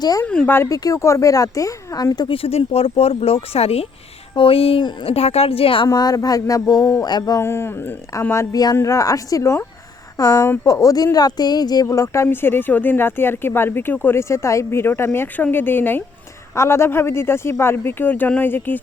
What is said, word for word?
যে বারবিকিউ করবে রাতে। আমি তো কিছুদিন পর পর ব্লগ সারি। ওই ঢাকার যে আমার ভাগনা বউ এবং আমার বিয়ানরা আসছিল, ওদিন রাতেই যে ব্লগটা আমি ছেড়েছি ওদিন রাতে আর কি বারবিকিউ করেছে, তাই ভিডিওটা আমি একসঙ্গে দিই নাই, আলাদাভাবে দিতেছি বারবিকিউর জন্য। এই যে কি